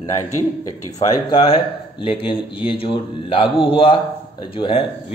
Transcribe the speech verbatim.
nineteen eighty five का है, लेकिन ये जो लागू हुआ जो है